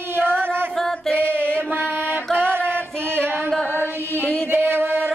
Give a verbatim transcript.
रसते मैं करती अंगली देवर